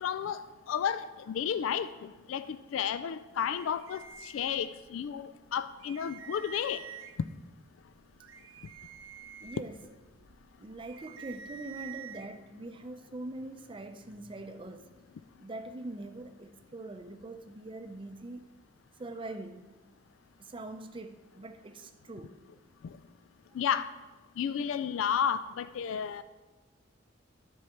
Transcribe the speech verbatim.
from uh, our daily life. Like travel kind of uh, shakes you up in a good way. Yes, like a gentle reminder that we have so many sides inside us that we never explore because we are busy surviving. Sounds deep, but it's true. Yeah, you will uh, laugh, but uh,